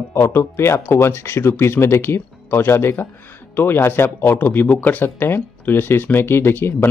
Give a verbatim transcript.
Auto पे आपको one sixty rupees में देखिए पहुंचा देगा। तो यहाँ से आप ऑटो भी बुक कर सकते हैं। तो जैसे इसमें कि देखिए